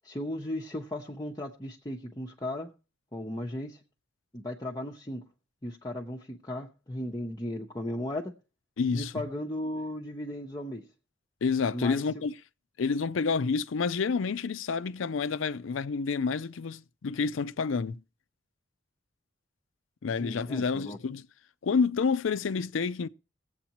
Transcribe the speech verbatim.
Se eu uso e se eu faço um contrato de stake com os caras, com alguma agência, vai travar no cinco. E os caras vão ficar rendendo dinheiro com a minha moeda e me Isso. pagando dividendos ao mês. Exato. Eles Mas vão, se eu. eles vão pegar o risco, mas geralmente eles sabem que a moeda vai, vai render mais do que, você, do que eles estão te pagando. Né? Eles já Sim, é, fizeram os tá bom. estudos. Quando estão oferecendo staking